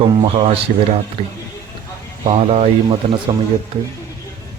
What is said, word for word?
മഹാശിവരാത്രി പാലായി മദന സമയത്ത്